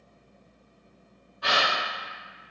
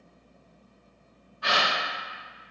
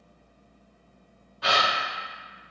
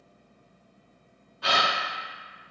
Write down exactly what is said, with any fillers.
(no speech)